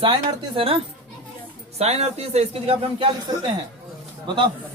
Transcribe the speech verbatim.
Sign अड़तीस है ना, साइन अड़तीस है, इसकी जगह पे हम क्या लिख सकते हैं बताओ।